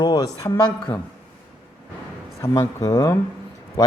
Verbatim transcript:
산만큼 산만큼